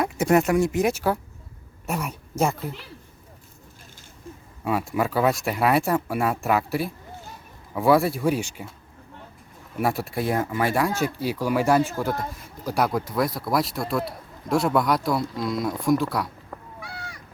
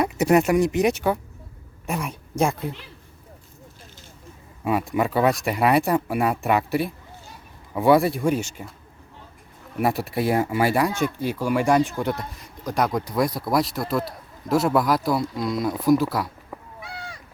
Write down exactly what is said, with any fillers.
Так, ти принесла мені пірячко? Давай, дякую. От, Марко, бачите, грається на тракторі, возить горішки. У нас тут є майданчик, і коло майданчику тут отак от високо, бачите, тут дуже багато м, фундука.